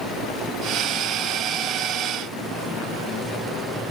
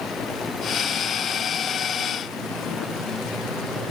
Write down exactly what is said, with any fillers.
(no speech)